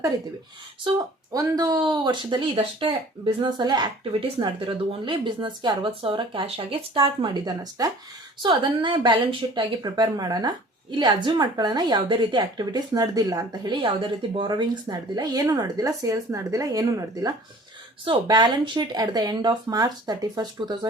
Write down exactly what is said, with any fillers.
ಕರಿತೀವಿ. ಸೊ ಒಂದು ವರ್ಷದಲ್ಲಿ ಇದಷ್ಟೇ ಬಿಸ್ನೆಸ್ಸಲ್ಲೇ ಆ್ಯಕ್ಟಿವಿಟೀಸ್ ನಡೆದಿರೋದು. ಓನ್ಲಿ ಬಿಸ್ನೆಸ್ಗೆ ಅರವತ್ತು ಸಾವಿರ ಕ್ಯಾಶ್ ಆಗಿ ಸ್ಟಾರ್ಟ್ ಮಾಡಿದ್ದಾನಷ್ಟೇ. ಸೊ ಅದನ್ನೇ ಬ್ಯಾಲೆನ್ಸ್ ಶೀಟ್ ಆಗಿ ಪ್ರಿಪೇರ್ ಮಾಡೋಣ. ಇಲ್ಲಿ ಅಜ್ಯೂಮ್ ಮಾಡ್ಕೊಳ್ಳೋಣ ಯಾವುದೇ ರೀತಿ ಆ್ಯಕ್ಟಿವಿಟೀಸ್ ನಡೆದಿಲ್ಲ ಅಂತ ಹೇಳಿ. ಯಾವುದೇ ರೀತಿ ಬಾರೋವಿಂಗ್ಸ್ ನಡೆದಿಲ್ಲ, ಏನೂ ನಡೆದಿಲ್ಲ, ಸೇಲ್ಸ್ ನಡೆದಿಲ್ಲ, ಏನೂ ನಡೆದಿಲ್ಲ. So balance sheet at the end of March thirty first two thousand